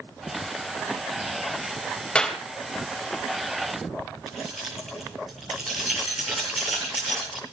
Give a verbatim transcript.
(no speech)